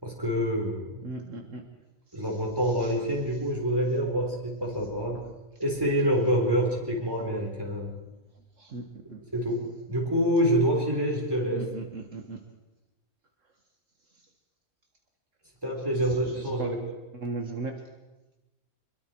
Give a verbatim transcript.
Parce que Mm, mm, mm. je la vois tant dans les films, du coup, je voudrais bien voir ce qui se passe là-bas. Essayer leur burger typiquement américain, Mm, mm, c'est tout. Du coup, je dois filer, je te mm, laisse. mm, mm, mm, mm. C'était un plaisir d'échanger avec toi. Bonne journée.